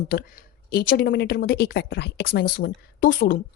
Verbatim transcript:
नंतर एच्या डिनोमिनेटरमध्ये एक फॅक्टर आहे एक्स मायनस वन, तो सोडून